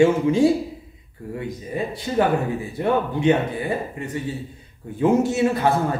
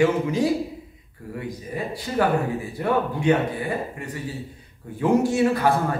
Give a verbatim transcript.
대원군이 그 이제 실각을 하게 되죠. 무리하게. 그래서 이제 그 용기는 가성하지